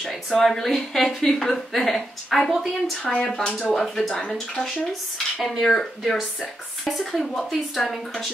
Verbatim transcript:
shade, so I'm really happy with that. I bought the entire bundle of the diamond crushes, and there, there are six. Basically what these diamond crushes